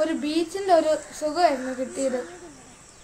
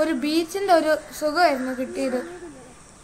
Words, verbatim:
ഒരു ബീച്ചിന്റെ ഒരു സുഖമായിരുന്നു കിട്ടിയത്.